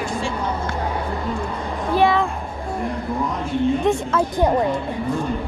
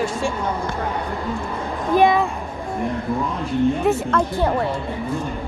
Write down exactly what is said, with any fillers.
Yeah. This, I can't wait.